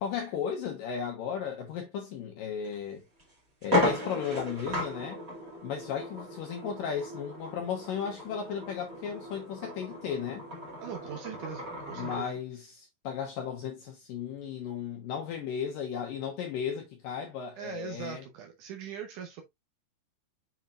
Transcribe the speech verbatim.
Qualquer coisa, é, agora, é porque, tipo assim, é, é, tem esse problema da mesa, né? Mas vai que se você encontrar esse numa promoção, eu acho que vale a pena pegar, porque é um sonho que você tem que ter, né? Ah, não, com certeza. Com certeza. Mas pra gastar novecentos assim e não, não ver mesa e, e não ter mesa que caiba. É, é, exato, cara. Se o dinheiro tivesse